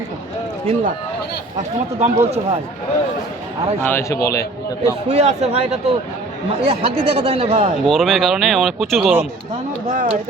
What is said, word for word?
তিন লাখ কাস্টমার তো দাম বলছে ভাই আড়াইশো বলে শুয়ে আছে ভাই। এটা তো হাতি দেখা যায় না ভাই, গরমের কারণে অনেক প্রচুর গরম ভাই।